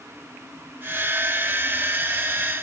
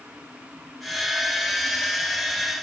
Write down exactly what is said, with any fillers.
(no speech)